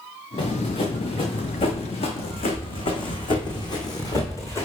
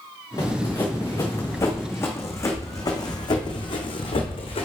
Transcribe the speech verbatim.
(no speech)